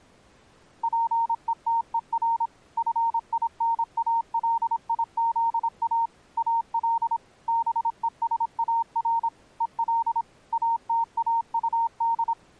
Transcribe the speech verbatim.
(no speech)